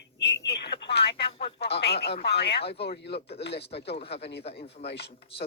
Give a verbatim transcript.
you, you supply them with what I, they require. I, I've already looked at the list. I don't have any of that information. So